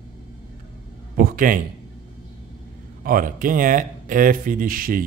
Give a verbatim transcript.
por quem? Ora, quem é f de x